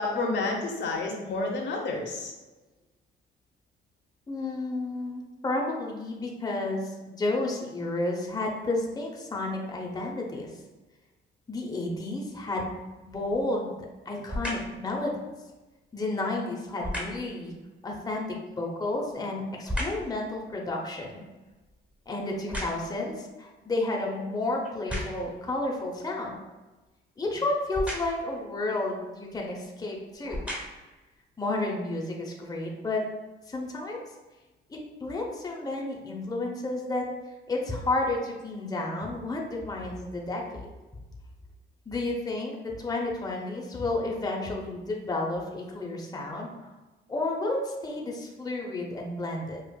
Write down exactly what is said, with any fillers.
romanticized more than others? Hmm, probably because those eras had distinct sonic identities. The eighties had bold, iconic melodies. The nineties had really authentic vocals and experimental production. And the two thousands, they had a more playful, colorful sound. Each one feels like a world you can escape to. Modern music is great, but sometimes it blends so many influences that it's harder to pin down what defines the decade. Do you think the twenty twenties will eventually develop a clear sound, or will it stay this fluid and blended?